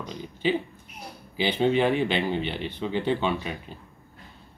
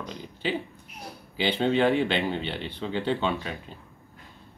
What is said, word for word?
रही है, ठीक है, कैश में भी आ रही है, बैंक में भी आ रही है, इसको कहते हैं कॉन्ट्रैक्ट।